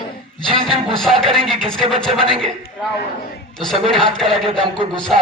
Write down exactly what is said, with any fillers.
जिस दिन गुस्सा करेंगे किसके बच्चे बनेंगे? तो सभी हाथ करा के हमको गुस्सा